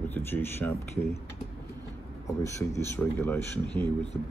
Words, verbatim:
with the G-sharp key. Obviously this regulation here with the